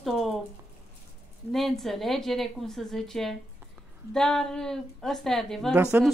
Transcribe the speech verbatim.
o neînțelegere, cum se zice, dar ăsta e adevărul.